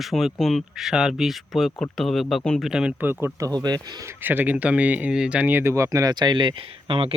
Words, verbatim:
সময় কোন সার বীজ প্রয়োগ করতে হবে বা কোন ভিটামিন প্রয়োগ করতে হবে সেটা কিন্তু আমি জানিয়ে দেবো। আপনারা চাইলে আমাকে